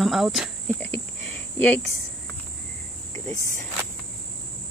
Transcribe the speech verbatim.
I'm out. Yikes. Look at this.